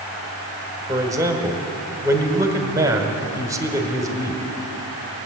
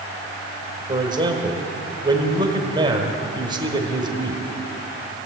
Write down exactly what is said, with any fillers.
For example, when you look at man, you see that he is meek.